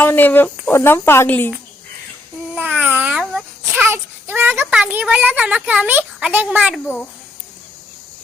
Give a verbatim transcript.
নেবে ওর নাম পাগলি। না তুমি আমাকে পাগলি বললে তো আমাকে আমি অনেক মারবো।